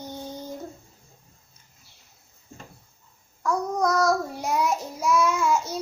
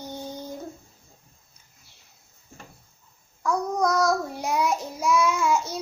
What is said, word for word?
Allah la ilaha